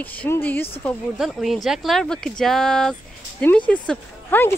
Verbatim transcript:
Şimdi Yusuf'a buradan oyuncaklar bakacağız. Değil mi Yusuf? Hangisi